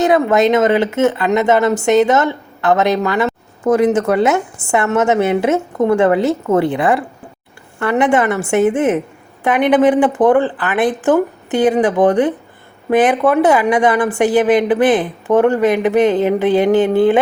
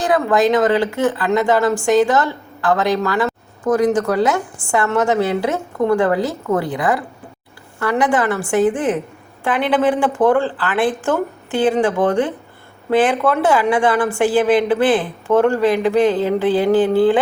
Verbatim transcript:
ஆயிரம் வைணவர்களுக்கு அன்னதானம் செய்தால் அவரை மனம் புரிந்து கொள்ள சம்மதம் என்று குமுதவள்ளி கூறுகிறார். அன்னதானம் செய்து தன்னிடமிருந்த பொருள் அனைத்தும் தீர்ந்தபோது மேற்கொண்டு அன்னதானம் செய்ய வேண்டுமே, பொருள் வேண்டுமே என்று எண்ணிய நீலன்